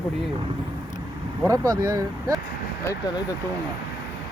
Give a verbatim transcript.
இப்படி உரப்பு அது லைட்டாக லைட்டாக தூங்க